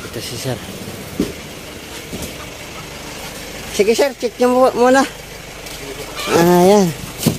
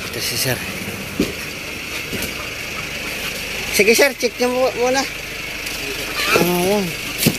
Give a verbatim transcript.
Ito si sir. Sige sir, check nyo muna. Ayan.